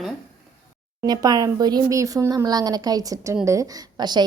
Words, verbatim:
പിന്നെ പഴംപൊരിയും ബീഫും നമ്മൾ അങ്ങനെ കഴിച്ചിട്ടുണ്ട്. പക്ഷേ